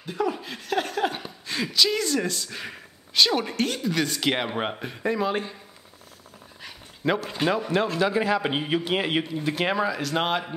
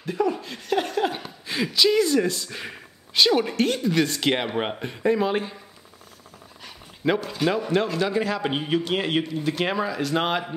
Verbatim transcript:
Jesus, she would eat this camera. Hey, Molly. Nope, nope, nope, not gonna happen. You, you can't, you, the camera is not...